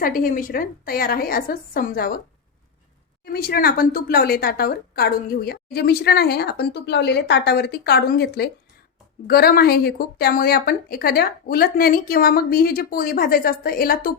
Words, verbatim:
साठी हे मिश्रण तयार आहे असं समजावं. हे मिश्रण आपण तूप लावले ताटावर काढून घेऊया. जे मिश्रण आहे आपण तूप लावलेले ताटावरती काढून घेतले. गरम आहे हे खूप, त्यामुळे आपण एखाद्या उलटण्याने किंवा मग मी हे जे पोळी भाजायचं असतं याला तूप